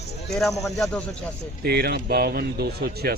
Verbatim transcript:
तेरह बवंजा दो सौ छियासी तेरह बावन दो सौ छियासी